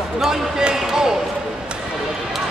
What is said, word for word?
nineteen all.